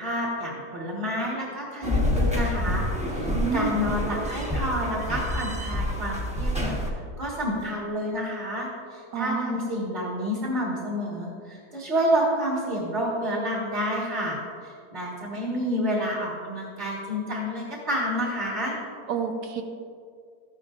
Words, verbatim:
ภาพอย่างผลไม้แล้วก็ธัญพืชนะคะการนอนหลับให้พอแล้วก็ผ่อนคลายความเครียดเนี่ยก็สำคัญเลยนะคะถ้าทำสิ่งเหล่านี้สม่ำเสมอจะช่วยลดความเสี่ยงโรคเรื้อรังได้ค่ะแม้จะไม่มีเวลาออกกำลังกายจริงจังเลยก็ตามนะคะโอเค